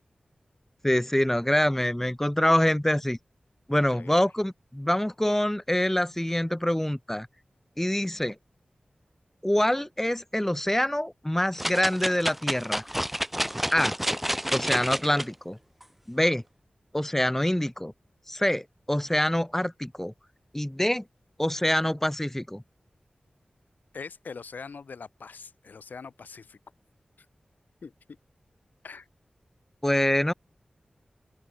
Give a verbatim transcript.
Sí, sí, no, créame, me he encontrado gente así. Bueno, vamos con, vamos con eh, la siguiente pregunta. Y dice, ¿cuál es el océano más grande de la Tierra? A, Océano Atlántico. B, Océano Índico. C, Océano Ártico. Y D, Océano Pacífico. Es el océano de la paz, el océano Pacífico. Bueno,